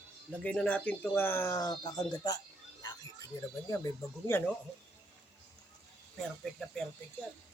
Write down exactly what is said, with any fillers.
Lagay na natin itong uh, kakanggata. Nakita nyo naman yan, may bagong yan, no? Perfect na perfect yan.